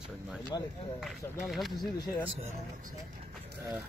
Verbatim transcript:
الملك سعدان، هل تزيد شيئا؟